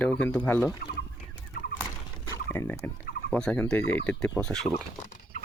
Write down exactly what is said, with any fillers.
এটাও কিন্তু ভালো। এই দেখেন পচা কিন্তু এই যে এটাতে পচা শুরু,